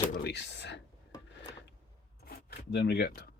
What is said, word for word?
to release. Then we got